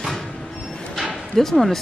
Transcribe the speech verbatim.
This one is